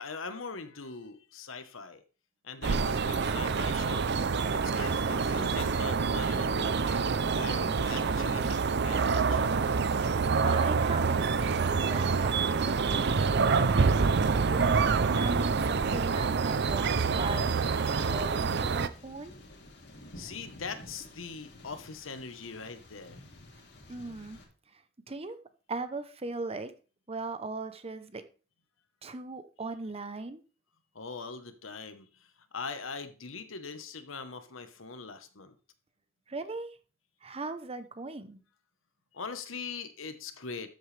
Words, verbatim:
I, I'm more into sci-fi, and there's this one sci-fi show that's kind of like my, my own cup of tea, and you should check it out. You have to check it out. I haven't um something I've watched last was Corn. See, that's the office energy right there. Mm. Do you ever feel like we are all just like too online? Oh, all the time. I I deleted Instagram off my phone last month. Really? How's that going? Honestly, it's great.